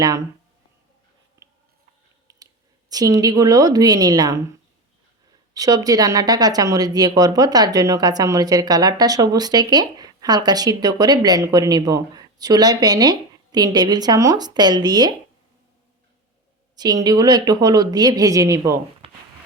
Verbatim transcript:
নিলাম, চিংড়িগুলো ধুয়ে নিলাম। সবজি রান্নাটা কাঁচামরিচ দিয়ে করব, তার জন্য কাঁচামরিচের কালারটা সবুজ রেখে হালকা সিদ্ধ করে ব্লেন্ড করে নিব। চুলায় প্যানে তিন টেবিল চামচ তেল দিয়ে চিংড়িগুলো একটু হলুদ দিয়ে ভেজে নিব।